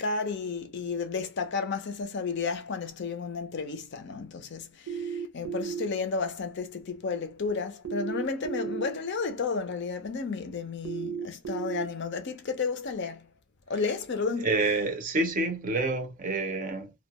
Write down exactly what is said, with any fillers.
practicar y, y destacar más esas habilidades cuando estoy en una entrevista, ¿no? Entonces, eh, por eso estoy leyendo bastante este tipo de lecturas, pero normalmente, me, bueno, leo de todo en realidad, depende de mi, de mi estado de ánimo. ¿A ti qué te gusta leer? ¿O lees, perdón? Eh, sí, sí, leo. Eh,